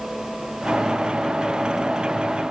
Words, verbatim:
(no speech)